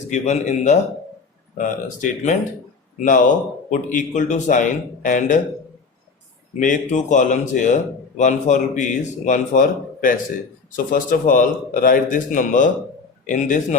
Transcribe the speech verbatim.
given in the uh, statement. Now put equal to sign and make two columns here, one for rupees, one for paise. So first of all, write this number. In this number